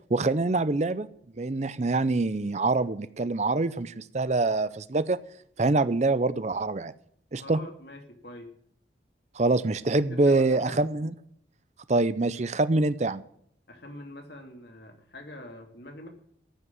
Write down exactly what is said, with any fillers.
وخلينا نلعب اللعبه، بما ان احنا يعني عرب وبنتكلم عربي فمش مستاهله فزلكه، فهنلعب اللعبه برضو بالعربي عادي. قشطه. خلاص ماشي كويس. خلاص مش تحب هتبدأ ولا أبدأ؟ اخمن؟ طيب ماشي، خمن انت يا عم. أخمن مثلا آه، حاجة في دماغي بقى.